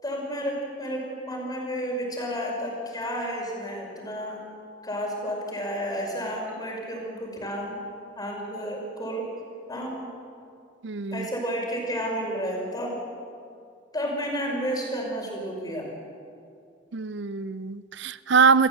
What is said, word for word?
तब मेरे मेरे मन में भी विचार आया था, क्या है इसमें इतना खास बात क्या है? ऐसे आँख बैठ के उनको क्या आँख खोल हाँ, हुँ। ऐसे बैठ के क्या मिल रहा है? तब तब मैंने अन्वेष करना शुरू किया। हुँ। हाँ,